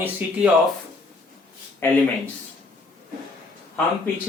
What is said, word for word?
City of elements. हम पीछे